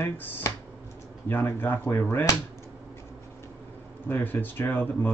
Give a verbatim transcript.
Yannick Ngakoue red. Larry Fitzgerald,